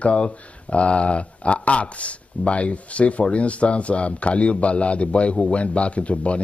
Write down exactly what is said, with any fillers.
Uh, uh, acts by, say, for instance, um, Khalil Bala, the boy who went back into Bonny